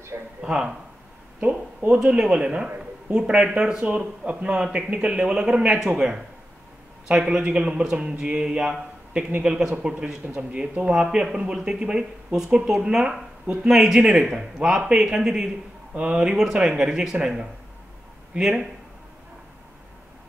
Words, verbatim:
हाँ, तो वो जो लेवल है ना, पुट राइटर्स और अपना टेक्निकल लेवल अगर मैच हो गया, साइकोलॉजिकल नंबर समझिए या टेक्निकल का सपोर्ट रेजिस्टेंस समझिए, तो वहाँ पे अपन बोलते हैं कि भाई उसको तोड़ना उतना इजी नहीं रहता है, वहाँ पे एक आंधी रिवर्सल आएगा, रिजेक्शन आएगा। क्लियर है?